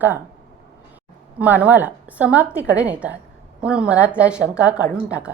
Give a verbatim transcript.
का मानवाला समाप्तीकडे नेतात. म्हणून मनातल्या शंका काढून टाका.